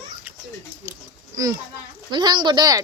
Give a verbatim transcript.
อืมมันแห้งบดแดด